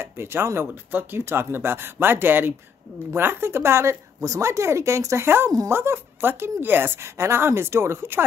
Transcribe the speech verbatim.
bitch, I don't know what the fuck you talking about. My daddy, when I think about it, was my daddy gangster? Hell, motherfucking yes. And I'm his daughter who tried